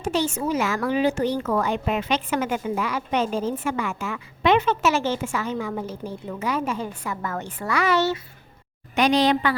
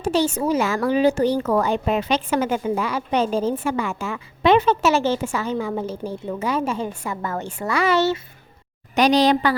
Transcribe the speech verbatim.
Today's ulam, ang lulutuin ko ay perfect sa matatanda at pwede rin sa bata. Perfect talaga ito sa aking mamaliit na itlogan dahil sabaw is life. ten A M pa nga